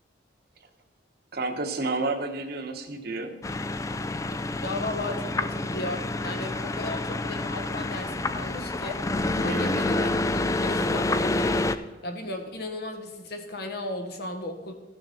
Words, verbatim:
Kanka sınavlar da geliyor. Nasıl gidiyor? Ya vallahi çok kötü gidiyor. Yani o kadar çok benim alttan dersim kalmış ki. Ya bilmiyorum, inanılmaz bir stres kaynağı oldu şu an bu okul.